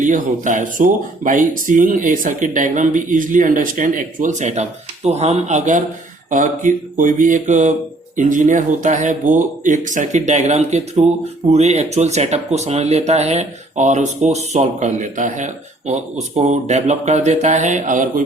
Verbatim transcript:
होता है. सो by seeing a circuit diagram we easily understand actual setup. तो हम अगर आ, कि, कोई भी एक इंजीनियर होता है वो एक सर्किट डायग्राम के थ्रू पूरे एक्चुअल सेटअप को समझ लेता है और उसको सॉल्व कर लेता है और उसको डेवलप कर देता है. अगर कोई